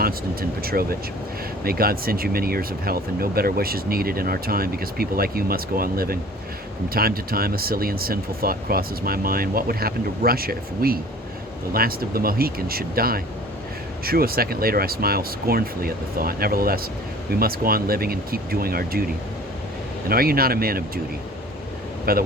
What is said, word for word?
Konstantin Petrovich. May God send you many years of health, and no better wishes needed in our time, because people like you must go on living. From time to time, a silly and sinful thought crosses my mind. What would happen to Russia if we, the last of the Mohicans, should die? True, a second later I smile scornfully at the thought. Nevertheless, we must go on living and keep doing our duty. And are you not a man of duty? By the